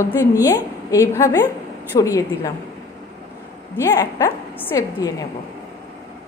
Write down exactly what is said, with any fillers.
মধ্যে নিয়ে এইভাবে ছড়িয়ে দিলাম, দিয়ে একটা শেপ দিয়ে নেব।